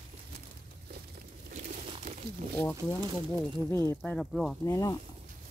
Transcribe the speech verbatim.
ออกเลี้ยงกระโบกไปเวไปรอบๆแน่เนาะ